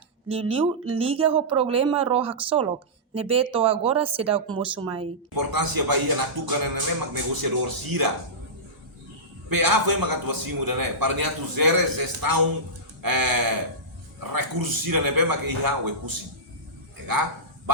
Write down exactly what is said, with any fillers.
Liu liga o problema rohak solok, nebeto agora sedau kumusumai. Importância bahia na tuca né né mag negociador sira. P A foi magatua simu né, para nia tu zeres estão eh recursos sira né bem mag iha o ekusi. Ega?